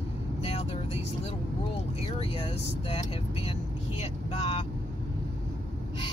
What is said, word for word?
Now there are these little rural areas that have been hit by